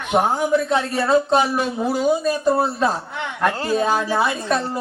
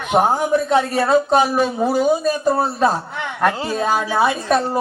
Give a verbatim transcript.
స్వామివారికి అడిగి ఎడవ కాళ్ళు మూడో నేత్రం ఉందా అట్టి ఆ నాడి కళ్ళు